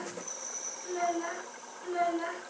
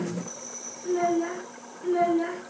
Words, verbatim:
Lola, Lola.